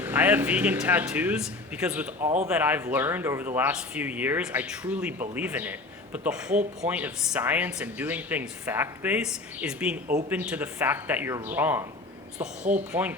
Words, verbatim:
I have vegan tattoos because with all that I've learned over the last few years, I truly believe in it. But the whole point of science and doing things fact-based is being open to the fact that you're wrong. It's the whole point.